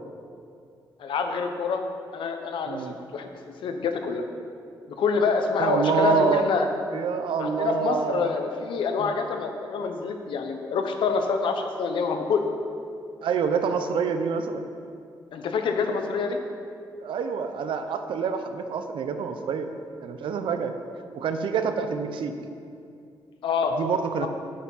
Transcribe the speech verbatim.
العاب غير الكوره، انا انا عن نفسي كنت واحد سلسله جاتا كلها بكل بقى اسمها واشكالها، ان احنا عندنا في مصر في انواع جاتا ما نزلت، يعني روك ستار نفسها ما اعرفش اصلا ان هي موجوده. ايوه جاتا مصريه دي مثلا، انت فاكر جاتا مصريه دي؟ ايوه انا اكتر لعبه حبيتها اصلا هي جاتا مصريه، انا مش عايز افاجئك. وكان في جاتا بتاعت المكسيك اه دي برضه كانت